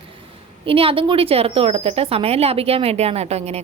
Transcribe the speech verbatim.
ഇനി അതും കൂടി ചേർത്ത് കൊടുത്തിട്ട് സമയം ലാഭിക്കാൻ വേണ്ടിയാണ് കേട്ടോ ഇങ്ങനെ